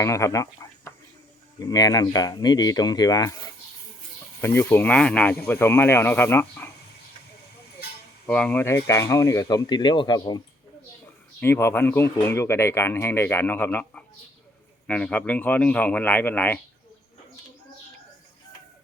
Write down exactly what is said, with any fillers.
นะครับเนาะแม่นั่นก็มีดีตรงที่ว่าเพิ่นอยู่ฝูงมาน่าจะผสมมาแล้วเนาะครับเนาะเพราะว่างัวไทยกลางเฮานี่ก็สมติดเร็วครับผมนี่พอพันธุ์คุ้งฝูงอยู่กับได้การแห้งได้การเนาะครับเนาะนั่นนะครับเรื่องคอเรื่องทองเพิ่นหลายเพิ่นหลาย